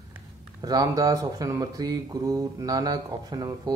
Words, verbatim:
Ramdas option number three, Guru Nanak option number four.